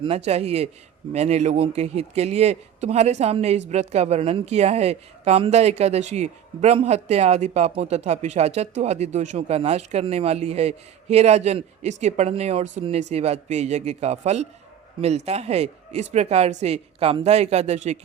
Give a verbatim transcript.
करना चाहिए। मैंने लोगों के हित के लिए तुम्हारे सामने इस व्रत का वर्णन किया है। कामदा एकादशी ब्रह्म हत्या आदि पापों तथा पिशाचत्व आदि दोषों का नाश करने वाली है। हे राजन, इसके पढ़ने और सुनने से वाजपेयी यज्ञ का फल मिलता है। इस प्रकार से कामदा एकादशी